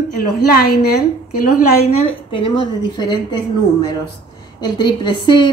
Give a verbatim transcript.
En los liner, que los liner tenemos de diferentes números. El triple cero.